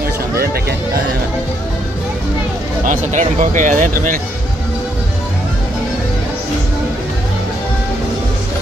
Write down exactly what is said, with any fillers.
Aquí. Vamos a entrar un poco ahí adentro, miren.